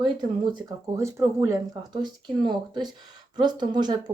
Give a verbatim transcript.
Ходити музика, когось прогулянка, хтось в кіно, хтось просто може